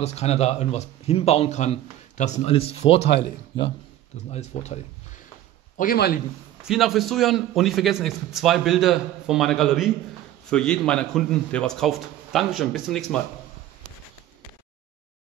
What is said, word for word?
dass keiner da irgendwas hinbauen kann. Das sind alles Vorteile. Ja? Das sind alles Vorteile. Okay, meine Lieben, vielen Dank fürs Zuhören und nicht vergessen, es gibt zwei Bilder von meiner Galerie für jeden meiner Kunden, der was kauft. Dankeschön, bis zum nächsten Mal.